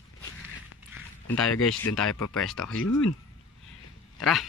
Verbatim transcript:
Dun tayo guys, dun tayo pupwesto. Yun. Tara.